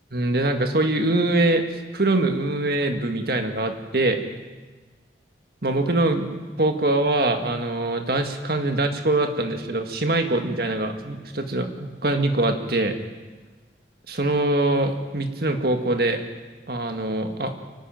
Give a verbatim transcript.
うん、で、なんかそういう運営、プロム運営部みたいのがあって、まあ僕の高校は、あの、男子、完全に男子校だったんですけど、姉妹校みたいなのがふたつ、他のにこあって、そのみっつの高校で、あの、あ、